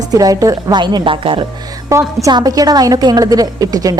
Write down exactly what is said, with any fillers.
സ്ഥിരമായിട്ട് വൈൻ ഉണ്ടാക്കാറ്. അപ്പം ചാമ്പയ്ക്കയുടെ വൈനൊക്കെ ഞങ്ങളിതിൽ ഇട്ടിട്ടുണ്ട്.